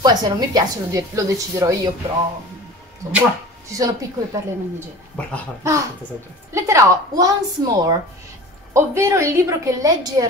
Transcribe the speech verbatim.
Poi se non mi piace lo, de lo deciderò io, però insomma, ci sono piccole perle in ogni genere. Brava, ah. Lettera O, Once More, ovvero il libro che leggi e